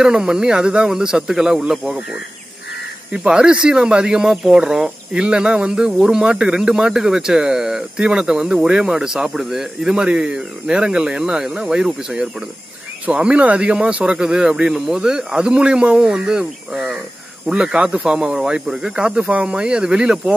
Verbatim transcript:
ஜீரணம் பண்ணி அதுதான் வந்து சத்துக்களா உள்ள போக போகுது. இப்ப அரிசி நம்ம அதிகமா போடுறோம், இல்லைன்னா வந்து ஒரு மாட்டுக்கு ரெண்டு மாட்டுக்கு வச்ச தீவனத்தை வந்து ஒரே மாடு சாப்பிடுது. இது மாதிரி நேரங்கள்ல என்ன ஆகுதுன்னா வயிறு உப்பிசம் ஏற்படுது. ஸோ அமிலம் அதிகமா சுரக்குது அப்படின்னும் போது அது மூலியமாவும் வந்து உள்ள காத்து ஃபார்ம் ஆகிற வாய்ப்பு இருக்கு. காத்து ஃபார்ம் ஆகி அது வெளியில போ